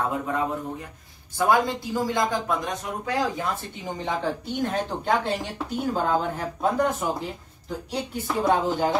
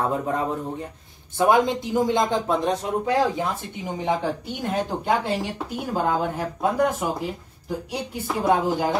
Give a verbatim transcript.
बराबर बराबर हो गया। सवाल में तीनों मिलाकर पंद्रह सौ रुपए और यहाँ से तीनों मिलाकर तीन है, तो क्या कहेंगे तीन बराबर है पंद्रह सौ के, तो एक किसके बराबर हो जाएगा